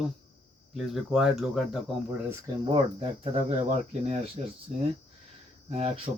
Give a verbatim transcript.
Please be quiet, look at the computer screen board. দেখতে থাকো, এবার কিনে এসেছি একশো